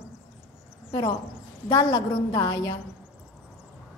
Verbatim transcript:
Però dalla grondaia